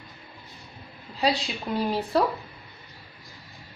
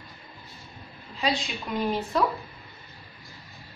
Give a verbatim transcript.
بحال شي كميميسه